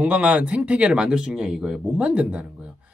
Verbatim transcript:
건강한 생태계를 만들 수 있냐 이거예요. 못 만든다는 거예요.